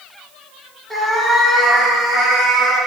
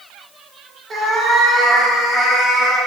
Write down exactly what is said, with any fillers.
(no speech)